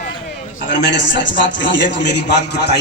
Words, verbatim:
अगर मैंने सच बात कही है तो मेरी बात की